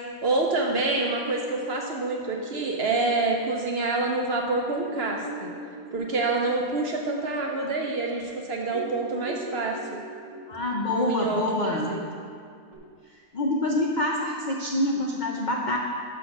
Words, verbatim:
Ou também, uma coisa que eu faço muito aqui é cozinhar ela no vapor com casca, porque ela não puxa tanta água daí, a gente consegue dar o ponto mais fácil Ah, no boa, nhoque, por boa. exemplo. Aí depois me passa a receitinha, a quantidade de batata.